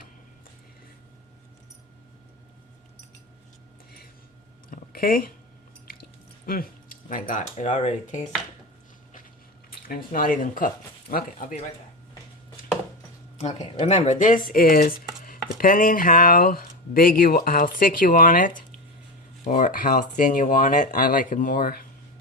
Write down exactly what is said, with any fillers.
Okay. Mm, my God, it already tastes. And it's not even cooked. Okay, I'll be right back. Okay, remember, this is depending how big you, how thick you want it, or how thin you want it. I like it more